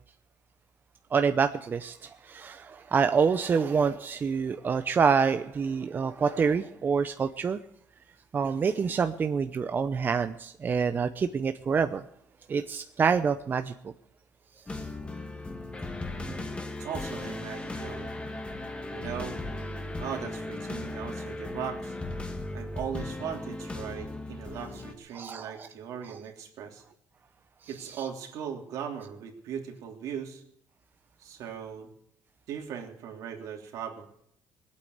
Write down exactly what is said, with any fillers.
on a bucket list. I also want to uh, try the uh, pottery or sculpture, uh, making something with your own hands and uh, keeping it forever. It's kind of magical. Also, you know, oh, that's something else with the box. I've always wanted to ride in a luxury train like the Orient Express. It's old school glamour with beautiful views, so different from regular travel.